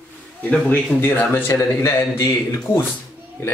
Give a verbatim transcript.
الا بغيت نديرها مثلا الا عندي الكوس